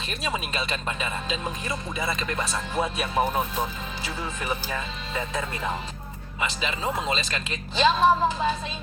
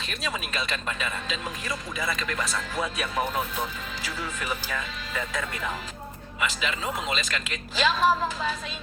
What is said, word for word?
akhirnya meninggalkan bandara dan menghirup udara kebebasan. Buat yang mau nonton, judul filmnya The Terminal. Mas Darno mengoleskan Kate yang ngomong bahasa Inggris.